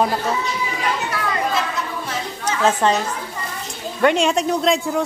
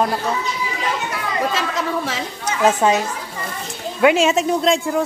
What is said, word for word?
Ano ko? What time ka mahuman? Last size. Bernie, hatag niyo grade si Rose.